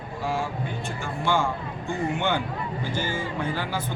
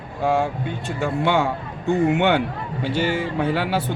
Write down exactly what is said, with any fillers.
beach Dhamma to woman म्हणजे महिलांना